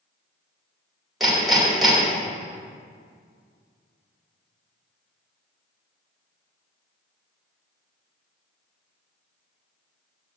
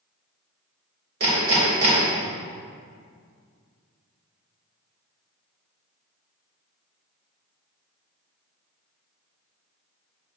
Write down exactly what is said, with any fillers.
(no speech)